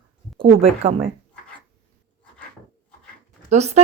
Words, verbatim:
кубиками. Достатньо